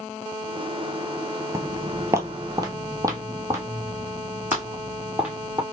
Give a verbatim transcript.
(no speech)